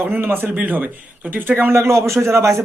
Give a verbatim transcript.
তখন কিন্তু muscle build হবে। তো টিপসটা কেমন লাগলো অবশ্যই যারা বাইসেপ